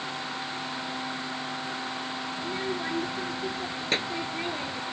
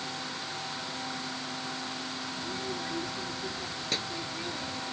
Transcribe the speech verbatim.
You're wonderful. Keep up the great